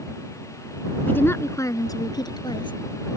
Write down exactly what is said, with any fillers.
I did not require him to repeat it twice.